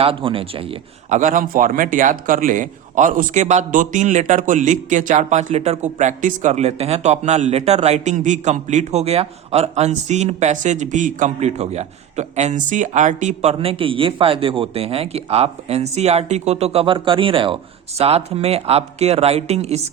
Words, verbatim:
याद होने चाहिए। अगर हम फॉर्मेट याद कर ले और उसके बाद दो तीन लेटर को लिख के चार पांच लेटर को प्रैक्टिस कर लेते हैं तो अपना लेटर राइटिंग भी कंप्लीट हो गया और अनसीन पैसेज भी कंप्लीट हो गया। तो एनसीईआरटी पढ़ने के ये फायदे होते हैं कि आप एनसीईआरटी को तो कवर कर ही रहे हो, साथ में आपके राइटिंग